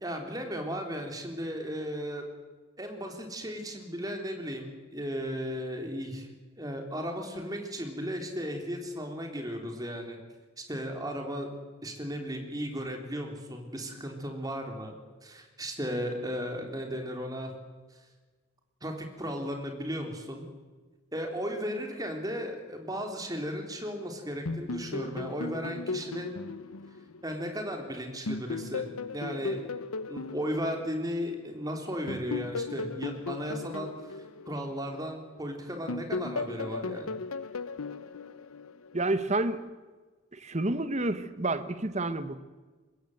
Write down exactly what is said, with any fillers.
Ya bilemiyorum abi, yani şimdi e, en basit şey için bile ne bileyim, e, e, araba sürmek için bile işte ehliyet sınavına giriyoruz yani. İşte araba, işte ne bileyim, iyi görebiliyor musun? Bir sıkıntın var mı? İşte e, ne denir ona? Trafik kurallarını biliyor musun? E, oy verirken de bazı şeylerin şey olması gerektiğini düşünüyorum. Yani oy veren kişinin yani ne kadar bilinçli birisi. Yani oy verdiğini nasıl oy veriyor yani, işte ya- anayasadan, kurallardan, politikadan ne kadar haberi var yani. Yani sen şunu mu diyorsun? Bak iki tane bu.